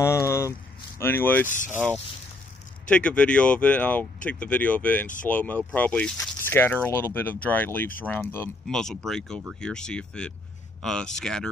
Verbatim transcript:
Um, anyways, I'll take a video of it. I'll take the video of it in slow-mo, probably scatter a little bit of dry leaves around the muzzle brake over here, see if it uh, scatters.